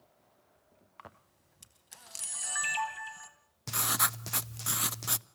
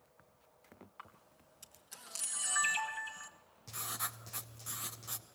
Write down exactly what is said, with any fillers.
(no speech)